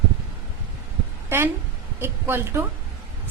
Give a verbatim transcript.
ten equal to